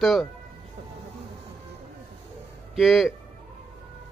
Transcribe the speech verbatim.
वक्त के